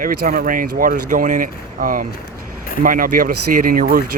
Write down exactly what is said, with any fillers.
Every time it rains, water's going in it. Um, you might not be able to see it in your roof